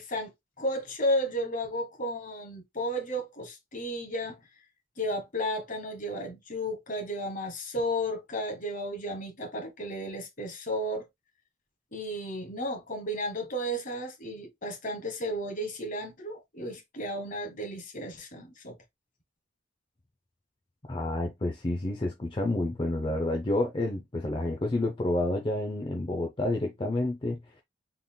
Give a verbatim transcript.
Sancocho yo lo hago con pollo, costilla, lleva plátano, lleva yuca, lleva mazorca, lleva uyamita para que le dé el espesor. Y no, combinando todas esas y bastante cebolla y cilantro, y uy, queda una deliciosa sopa. Ay, pues sí, sí, se escucha muy bueno, la verdad. Yo, el, pues el ajiaco sí lo he probado allá en, en Bogotá directamente.